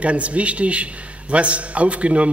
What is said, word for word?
Ganz wichtig, was aufgenommen